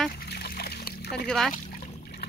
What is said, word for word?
Saan lagi Mas?